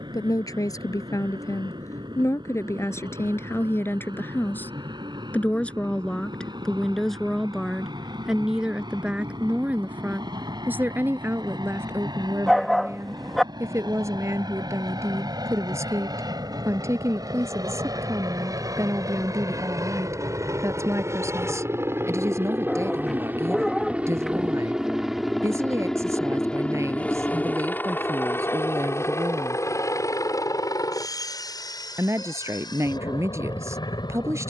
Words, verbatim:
but no trace could be found of him, nor could it be ascertained how he had entered the house. The doors were all locked, the windows were all barred, and neither at the back nor in the front was there any outlet left open whereby the man, if it was a man who had done the deed, could have escaped. I'm taking the place of a sick comrade, then I'll be on duty all night. That's my Christmas. And it is not a dead rumor either. It is alive, busily exercised by knaves and believed by fools all over the world. A magistrate named Remigius published